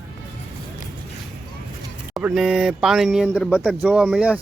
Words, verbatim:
આપણે પાણીની અંદર બતક જોવા મળ્યા